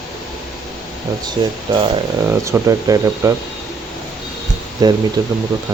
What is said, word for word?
আছে একটা ছোট একটা অ্যাডাপ্টার দেড় মিটারের মতো থাকে।